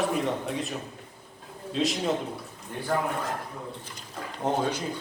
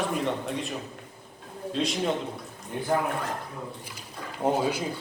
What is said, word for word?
합니다. 알겠죠? 열심히 하도록. 예상을 어 열심히.